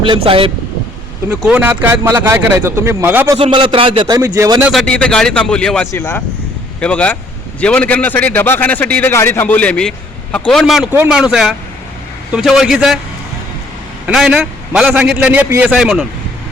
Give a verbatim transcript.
Problem साहेब, तुम्ही कोण आहात काय मला काय करायचं? तुम्ही मगापासून मला त्रास देताय. मी जेवणासाठी इथे गाडी थांबवली आहे वाशीला. हे बघा, जेवण करण्यासाठी डबा खाण्यासाठी इथे गाडी थांबवली आहे मी. हा कोण माणूस कोण माणूस आहे? तुमच्या ओळखीचा आहे नाही ना? मला सांगितलं नाही पी एस आय म्हणून.